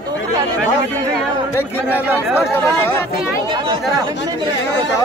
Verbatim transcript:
देखिए